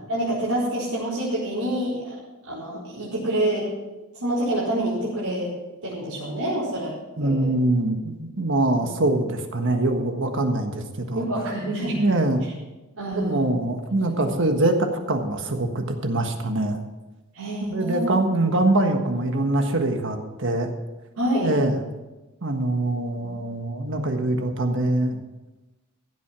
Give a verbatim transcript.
何か手助けしてほしい時にあのいてくれ、その時のためにいてくれてるんでしょうね、おそらく。うん、まあそうですかね、よくわかんないんですけど。よくわかんない。ね、でもなんかそういう贅沢感がすごく出てましたね。それで岩盤浴もいろんな種類があって、はい、えー、あのー、なんかいろいろ試